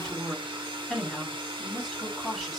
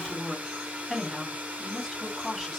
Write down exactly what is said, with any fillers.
to work. Anyhow, we must go cautiously.